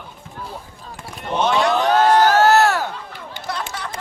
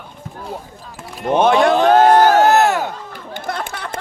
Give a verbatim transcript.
Boyang